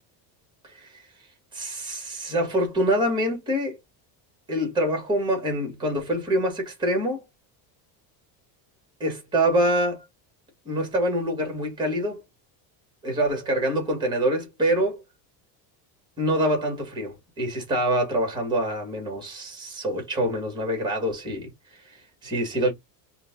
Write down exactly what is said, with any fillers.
S afortunadamente, el trabajo ma en cuando fue el frío más extremo estaba no estaba en un lugar muy cálido, era descargando contenedores, pero no daba tanto frío. Y sí estaba trabajando a menos ocho, menos nueve grados, y sí, sí lo